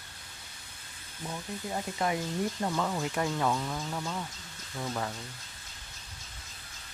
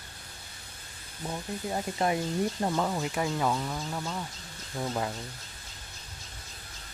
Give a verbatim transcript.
Bỏ cái cái cái cây nhíp nó mới, cái cây nhọn nó mới rồi bạn